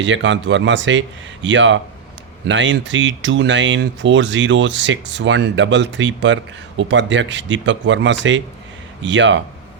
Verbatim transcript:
विजयकांत वर्मा से या nine three to nine four zero six one double three पर उपाध्यक्ष दीपक वर्मा से या